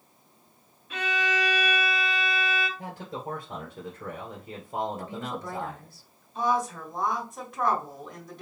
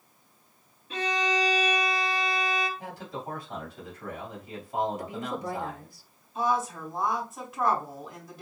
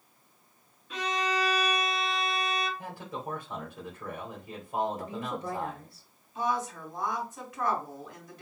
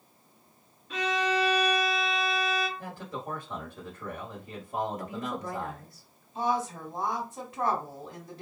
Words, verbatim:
That took the horse hunter to the trail that he had followed up the mountainside. Oz heard lots of trouble in the